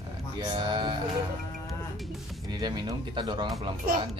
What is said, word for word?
Nah, dia ini dia minum, kita dorongnya pelan-pelan.